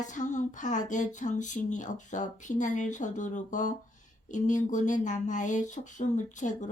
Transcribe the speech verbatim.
상황 파악에 정신이 없어 피난을 서두르고 인민군의 남하에 속수무책으로